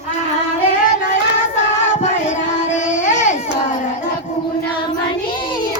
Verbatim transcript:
આવે લયા સા ભૈરા રે શરદ પૂનમની